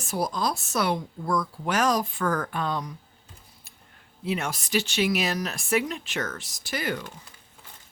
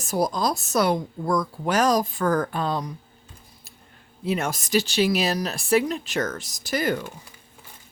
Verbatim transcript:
This will also work well for, um, you know, stitching in signatures too.